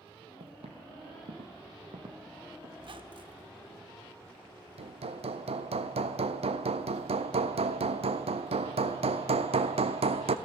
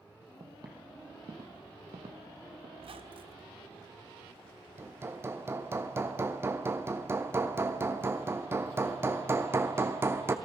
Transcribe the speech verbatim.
(no speech)